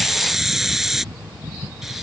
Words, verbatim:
(no speech)